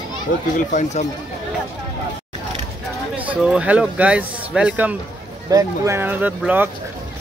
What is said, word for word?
Hope you will find some. So hello guys, welcome back to another vlog.